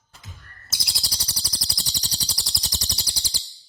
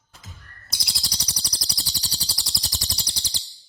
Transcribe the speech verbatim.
(no speech)